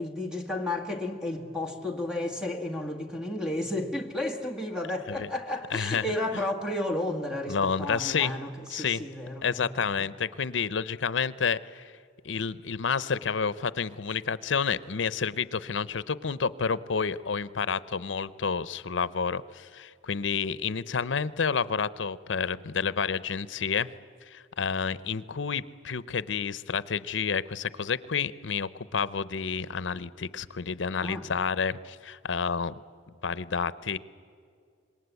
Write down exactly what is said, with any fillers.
il digital marketing è il posto dove essere, e non lo dico in inglese, il place to be, vabbè, Eh, era proprio Londra rispetto a Londra, sì, Milano, che sì, sì, sì, vero. esattamente. Quindi logicamente il, il master che avevo fatto in comunicazione mi è servito fino a un certo punto, però poi ho imparato molto sul lavoro. Quindi inizialmente ho lavorato per delle varie agenzie eh, in cui più che di strategie e queste cose qui mi occupavo di analytics, quindi di Ah, analizzare eh, vari dati